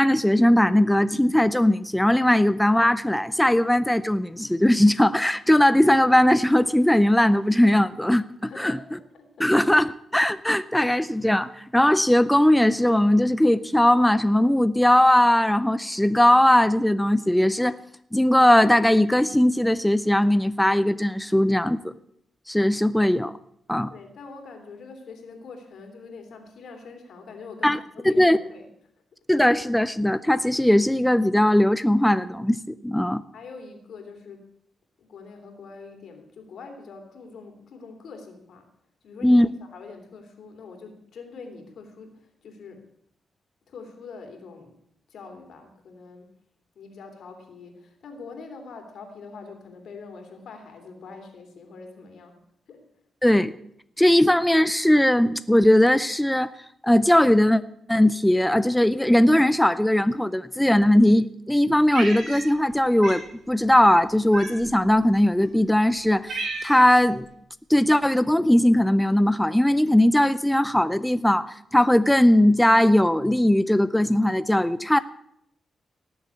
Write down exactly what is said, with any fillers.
班的学生把那个青菜种进去，然后另外一个班挖出来，下一个班再种进去，就是这样。种到第三个班的时候，青菜已经烂得不成样子了。大概是这样。然后学工也是，我们就是可以挑嘛，什么木雕啊，然后石膏啊这些东西，也是经过大概一个星期的学习，然后给你发一个证书，这样子是是会有啊。对，但我感觉这个学习的过程就有点像批量生产，我感觉我跟啊，对对，是的，是的，是的，它其实也是一个比较流程化的东西，嗯。还有一个就是国内和国外有一点，就国外比较注重注重个性化，就比如说你这个小孩有点特殊，那我就针对你特殊，就是特殊的一种教育吧，可能你比较调皮，但国内的话，调皮的话就可能被认为是坏孩子，不爱学习或者怎么样。对，这一方面是我觉得是呃教育的问问题，呃，就是因为人多人少这个人口的资源的问题。另一方面，我觉得个性化教育我不知道啊，就是我自己想到可能有一个弊端是，它对教育的公平性可能没有那么好，因为你肯定教育资源好的地方，它会更加有利于这个个性化的教育，差